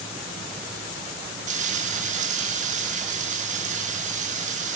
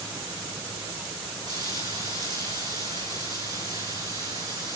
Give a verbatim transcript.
(no speech)